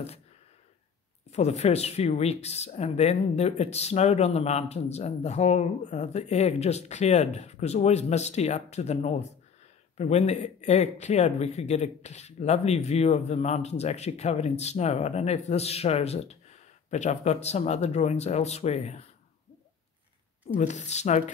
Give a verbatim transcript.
for the first few weeks, and then it snowed on the mountains, and the whole uh, the air just cleared. It was always misty up to the north, but when the air cleared, we could get a lovely view of the mountains actually covered in snow. I don't know if this shows it, but I've got some other drawings elsewhere with snow